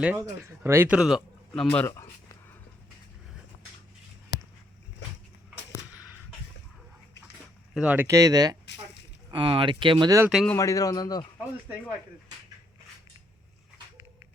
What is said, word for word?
ರೈತರದು number. ಇದು ಅಡಿಕೆ ಇದೆ. ಹಾಂ, ಅಡಿಕೆ ಮಧ್ಯದಲ್ಲಿ ತೆಂಗು ಮಾಡಿದರೆ ಒಂದೊಂದು.